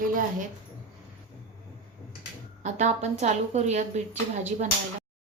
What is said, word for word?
आहेत. आता आपण चालू करूयात बीटची भाजी बनवायला.